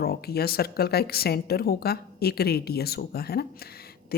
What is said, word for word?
Draw किया। Circle का एक सेंटर होगा, एक रेडियस होगा, है ना।